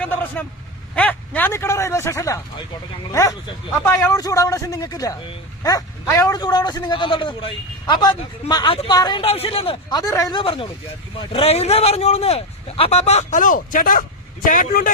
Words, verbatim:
എന്താ പ്രശ്നം? ഏഹ് ഞാൻ നിൽക്കണ റെയിൽവേ സ്റ്റേഷനിലാ. അപ്പൊ അയാളോട് ചൂടാവണ നിങ്ങൾക്കില്ല? ഏഹ് അയാളോട് ചൂടാവണ നിങ്ങൾക്ക് എന്താ? അപ്പൊ അത് പറയേണ്ട ആവശ്യമില്ലെന്ന് അത് റെയിൽവേ പറഞ്ഞോളൂ. റെയിൽവേ പറഞ്ഞോളൂന്ന്. അപ്പൊ അപ്പൊ ഹലോ ചേട്ടാ, ചേട്ടനുണ്ട്